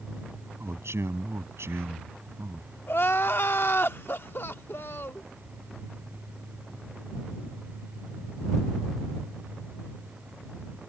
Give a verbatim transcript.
Oh, Jim. Oh, Jim. Oh.